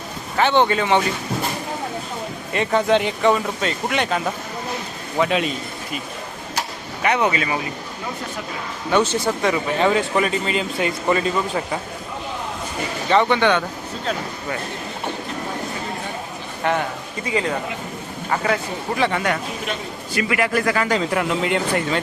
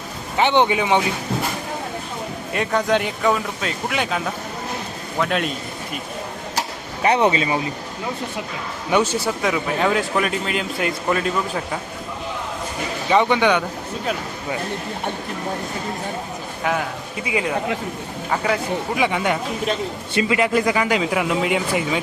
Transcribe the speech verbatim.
काय भाव गेले माऊली? एक हजार एक्कावन्न रुपये. कुठला आहे कांदा? वडाळी. ठीक. काय भाव गेले माऊली? नऊशे सत्तर नऊशे सत्तर रुपये. Average quality, medium size quality बघू शकता. ठीक. गाव कोणता दादा? बरं. हां किती गेले दादा? अकराशे. कुठला कांदा? शिंपी टाकलीचा कांदा आहे मित्रांनो, मीडियम साईज.